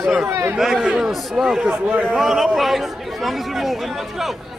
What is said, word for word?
Sir, thank you. A little slow because we're no, no problem. As long as you're moving. Let's go.